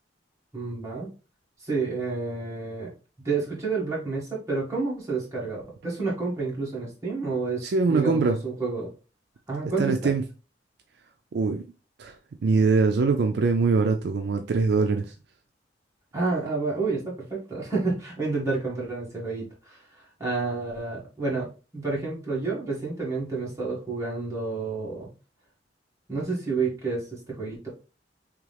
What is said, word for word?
Mm, va. Sí, eh, te escuché del Black Mesa, pero ¿cómo se descarga? ¿Es una compra incluso en Steam o Sí, es, es una compra. digamos, un juego? Ah, Está ¿cuánto en está? Steam. Uy, ni idea. Yo lo compré muy barato, como a tres dólares. Ah, ah, bu- uy, está perfecto. Voy a intentar comprar ese jueguito. Ah, bueno, por ejemplo, yo recientemente me he estado jugando. No sé si ubiques este jueguito.